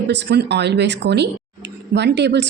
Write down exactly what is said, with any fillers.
table spoon oil వేసుకొని one table